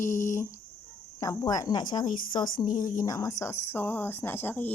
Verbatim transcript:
nak buat, nak cari sos sendiri, nak masak sos, nak cari